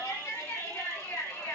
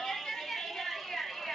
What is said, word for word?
(no speech)